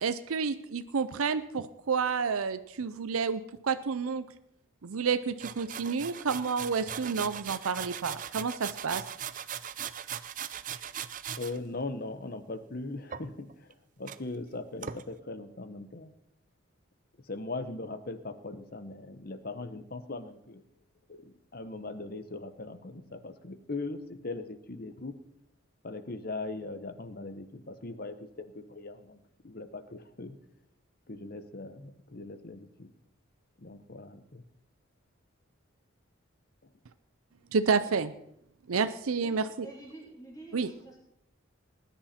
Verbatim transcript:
est-ce qu'ils ils comprennent pourquoi euh, tu voulais, ou pourquoi ton oncle voulait que tu continues? Comment, ou est-ce que non, vous n'en parlez pas? Comment ça se passe? Euh, non, non, on n'en parle plus. Parce que ça fait, ça fait très longtemps même que c'est moi, je me rappelle parfois de ça, mais les parents, je ne pense pas même qu'à un moment donné, ils se rappellent encore de ça, parce que eux, c'était les études et tout. Il fallait que j'aille, euh, j'attende dans les études, parce qu'ils voyaient que j'étais un peu brillant, donc ils ne voulaient pas que, que, je laisse, euh, que je laisse les études. Donc voilà un peu. Tout à fait. Merci, merci. Oui.